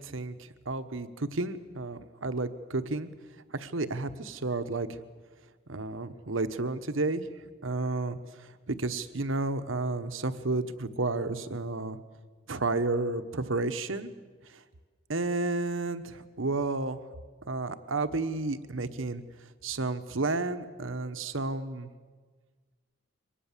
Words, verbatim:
think I'll be cooking. Uh, I like cooking. Actually, I have to start like uh, later on today uh, because you know uh, some food requires uh, prior preparation, and well, uh, I'll be making some flan and some